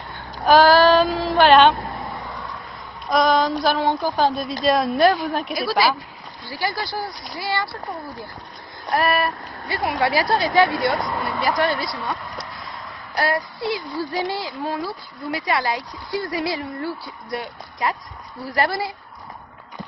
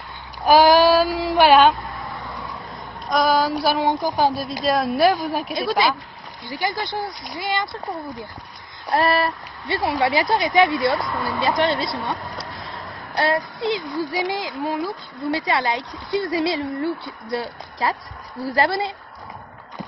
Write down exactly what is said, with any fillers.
Euh, voilà. Euh, nous allons encore faire des vidéos, ne vous inquiétez Écoutez, pas. J'ai quelque chose, j'ai un truc pour vous dire. Euh, vu qu'on va bientôt arrêter la vidéo, parce qu'on est bientôt arrivé chez moi. Euh, si vous aimez mon look, vous mettez un like. Si vous aimez le look de Kat, vous vous abonnez.